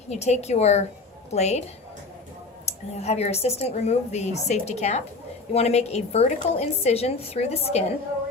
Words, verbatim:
You take your blade, and you'll have your assistant remove the safety cap. You want to make a vertical incision through the skin.